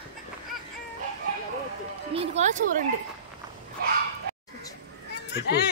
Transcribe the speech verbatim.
మీరు కూడా చూడండి.